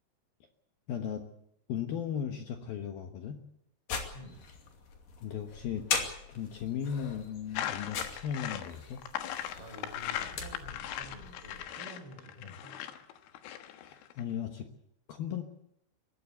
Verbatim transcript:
야, 나 운동을 시작하려고 하거든? 근데 혹시 좀 재미있는 운동 추천해주는 거 있어? 아니, 아직 한 번,